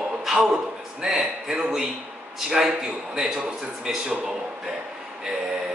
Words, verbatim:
タオルとですね手ぬぐい違いっていうのをねちょっと説明しようと思って、えー